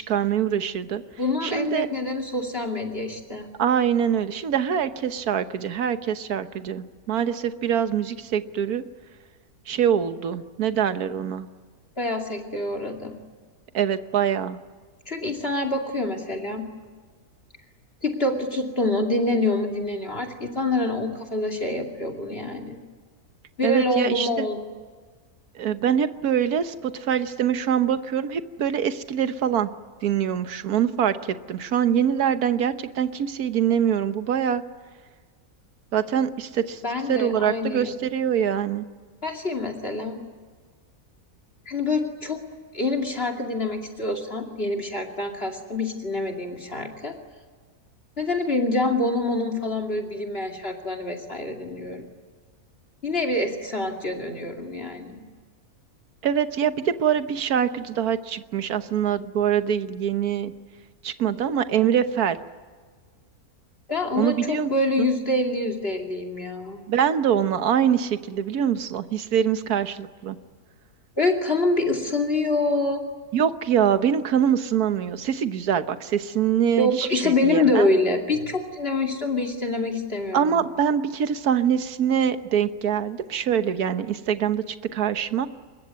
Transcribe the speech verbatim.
çıkarmaya uğraşırdı. Bunun en büyük Şimdi nedeni sosyal medya işte. aynen öyle. Şimdi herkes şarkıcı, herkes şarkıcı. Maalesef biraz müzik sektörü şey oldu. Ne derler ona? Bayağı sekteye uğradı. Evet, bayağı. Çünkü insanlar bakıyor mesela. TikTok'ta tuttu mu, dinleniyor mu, dinleniyor. Artık insanlar hani o kafada şey yapıyor bunu yani. Viral Evet ya oldu mu işte oldu. e, ben hep böyle Spotify listeme şu an bakıyorum. Hep böyle eskileri falan dinliyormuşum. Onu fark ettim. Şu an yenilerden gerçekten kimseyi dinlemiyorum. Bu bayağı zaten Ben istatistiksel de olarak da aynı. gösteriyor yani. Ben şey mesela, hani böyle çok yeni bir şarkı dinlemek istiyorsam, yeni bir şarkıdan kastım hiç dinlemediğim bir şarkı. Neden ne bileyim Can Bonomo'nun falan böyle bilinmeyen şarkılarını vesaire dinliyorum. Yine bir eski sanatçıya dönüyorum yani. Evet ya, bir de bu ara bir şarkıcı daha çıkmış. Aslında bu ara değil, yeni çıkmadı ama Emre Fel. Ben Onu ona biliyor çok böyle musun? yüzde elli yüzde elliyim ya. Ben de onunla aynı şekilde, biliyor musun? Hislerimiz karşılıklı. Böyle kanım bir ısınıyor. Yok ya, benim kanım ısınamıyor. Sesi güzel, bak sesini Yok hiçbir işte şey benim de diyemem. öyle. Bir çok dinlemek istiyorum, bir hiç dinlemek istemiyorum. Ama ben bir kere sahnesine denk geldim. Şöyle yani Instagram'da çıktı karşıma.